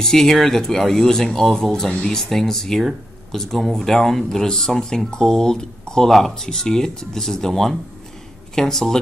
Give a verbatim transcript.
You see here that we are using ovals and these things here. Let's go move down. There is something called call out. You see it? This is the one. You can select